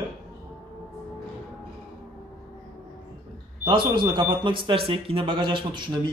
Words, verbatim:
Daha sonrasında kapatmak istersek yine bagaj açma tuşuna bir